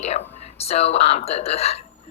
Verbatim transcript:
do. So um, the, the